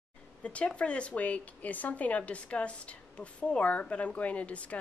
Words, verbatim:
The tip for this week is something I've discussed before, but I'm going to discuss